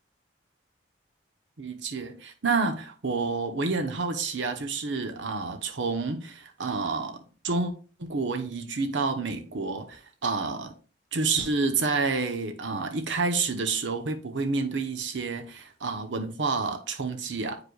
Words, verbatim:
理解。那我我也很好奇啊，就是啊、呃从啊中国移居到美国，啊，就是在啊、呃一开始的时候，会不会面对一些啊、文化冲击啊？